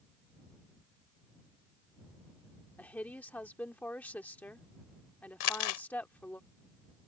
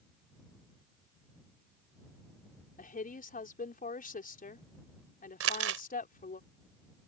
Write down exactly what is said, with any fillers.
a hideous husband for her sister, and a fine step for Lord